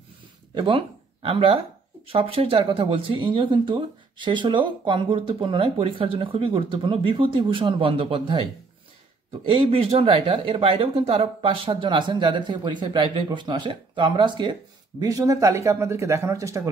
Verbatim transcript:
এবং আমরা সবশেষ যার কথা বলছি ইনিও কিন্তু শেষ হলেও কম গুরুত্বপূর্ণ নয়, পরীক্ষার জন্য খুবই গুরুত্বপূর্ণ, বিভূতিভূষণ বন্দ্যোপাধ্যায়। তো এই বিশ জন রাইটার, এর বাইরেও কিন্তু আরো পাঁচ সাত জন আছেন যাদের থেকে পরীক্ষায় প্রায় প্রায় প্রশ্ন আসে। তো আমরা আজকে বিশ জনের তালিকা আপনাদেরকে দেখানোর চেষ্টা করব।